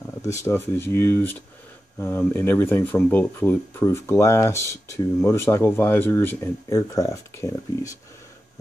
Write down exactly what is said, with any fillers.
Uh, this stuff is used um, in everything from bulletproof glass to motorcycle visors and aircraft canopies.